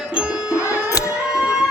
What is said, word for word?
(no speech)